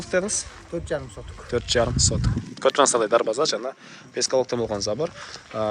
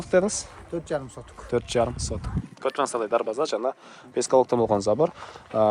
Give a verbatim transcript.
Dediniz? төрт жарым соток. төрт жарым соток. Ko'rib turibsizlar, darvoza ochanda, peskolokda bo'lgan zabor.